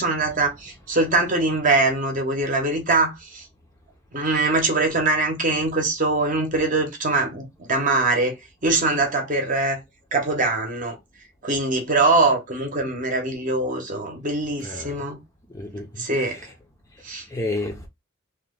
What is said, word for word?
sono andata soltanto d'inverno, devo dire la verità, mm, ma ci vorrei tornare anche in questo, in un periodo, insomma, da mare. Io sono andata per eh, Capodanno, quindi però comunque meraviglioso, Eh, bellissimo. mm, mm. Sì. E